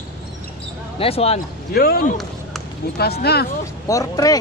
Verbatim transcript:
Next one. Yun. Butas na. four three.